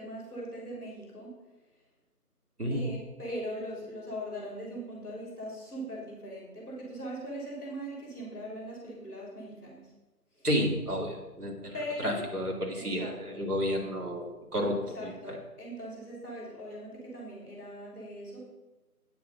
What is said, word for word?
más fuertes de México, Mm. eh, pero los, los abordaron desde un punto de vista súper diferente, porque tú sabes cuál es el tema del que siempre hablan las películas mexicanas. Sí, obvio, de, de Pero, narcotráfico, de policía, del exacto, gobierno corrupto, sí, exacto. tal. Entonces esta vez, obviamente que también era de eso,